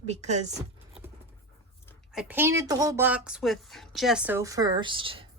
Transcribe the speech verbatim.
because I painted the whole box with gesso first,